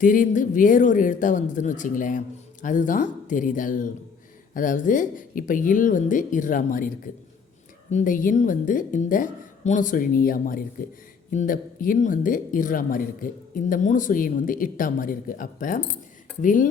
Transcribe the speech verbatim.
திரிந்து வேறொரு எழுத்தாக வந்ததுன்னு வச்சிங்களேன், அதுதான் தெரிதல். அதாவது இப்போ இல் வந்து இர்ரா மாதிரி இருக்குது, இந்த இன் வந்து இந்த மூணு சுழி நீயா மாதிரி இருக்குது, இந்த இன் வந்து இர்ரா மாதிரி இருக்குது, இந்த மூணு சுழி இன் வந்து இட்டா மாதிரி இருக்குது. அப்போ வில்